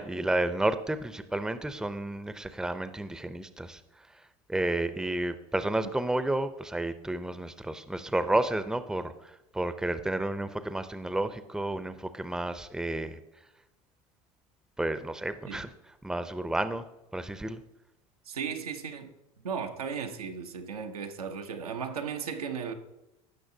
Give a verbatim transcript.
Y la del norte principalmente son exageradamente indigenistas. Eh, y personas como yo, pues ahí tuvimos nuestros, nuestros roces, ¿no? Por, por querer tener un enfoque más tecnológico, un enfoque más, eh, pues no sé, pues, Y- más urbano, por así decirlo. Sí, sí, sí. No, está bien si se tienen que desarrollar. Además, también sé que en el,